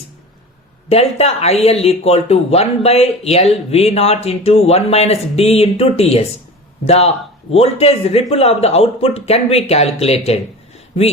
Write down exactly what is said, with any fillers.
delta I L equal to one by L V naught into one minus D into T S. The voltage ripple of the output can be calculated. We